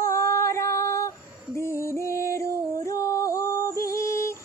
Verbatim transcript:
দিনের